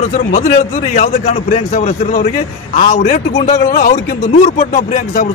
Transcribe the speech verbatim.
ಮೊದಲು ಹೇಳ್ತಿದ್ರೆ ಯಾವುದೇ ಕಾರಣ ಪ್ರಿಯಾಂಕ ಸಾವ್ರ ಹೆಸರಿಲ್ಲ ಅವರಿಗೆ ಆ ರೇಟ್ ಗುಂಡಾಗಳನ್ನು ಅವ್ರಿಗಿಂತ ನೂರು ಪಟ್ಟು ನಾವು ಪ್ರಿಯಾಂಕ ಸಾವ್ರ